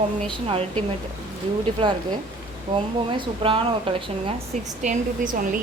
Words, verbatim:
Combination ultimate பியூட்டிஃபுல்லாக இருக்குது. ரொம்பவுமே சூப்பரான ஒரு கலெக்ஷனுங்க. Six ten rupees only.